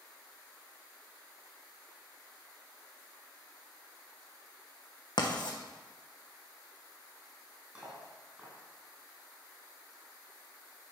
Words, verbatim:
(no speech)